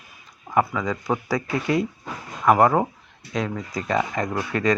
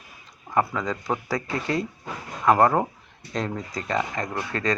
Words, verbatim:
আপনাদের প্রত্যেককেই আবারও এই মৃত্তিকা অ্যাগ্রো ফিডের